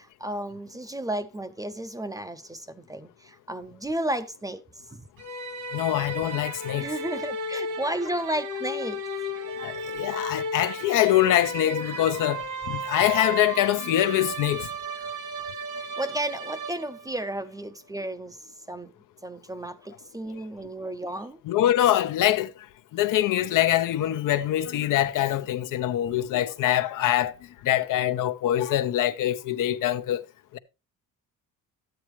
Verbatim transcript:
Um, since you like monkeys, I just want to ask you something. Um, do you like snakes? No, I don't like snakes. Why you don't like snakes? Uh, yeah, I, actually, I don't like snakes because uh, I have that kind of fear with snakes. What kind what kind of fear have you experienced? Some some traumatic scene when you were young? No, no, like the thing is, like as even when we see that kind of things in the movies, like Snap, I have that kind of poison. Like if they dunk, uh, like